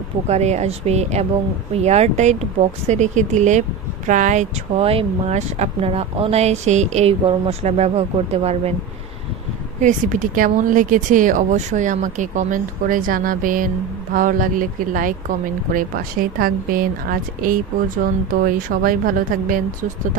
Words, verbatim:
উপকারে আসবে এবং এয়ারটাইট বক্সে রেখে দিলে প্রায় ছয় মাস আপনারা অনায়াসেই এই গরম মশলা ব্যবহার করতে পারবেন। রেসিপিটি কেমন লেগেছে অবশ্যই আমাকে কমেন্ট করে জানাবেন। ভালো লাগলে কি লাইক কমেন্ট করে পাশেই থাকবেন। আজ এই পর্যন্তই। সবাই ভালো থাকবেন, সুস্থ থাকবেন।